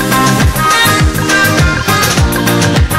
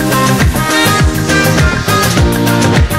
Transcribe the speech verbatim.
(no speech)